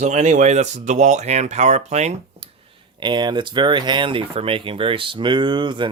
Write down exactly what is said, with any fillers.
So anyway, that's the DeWalt hand power plane, and it's very handy for making very smooth and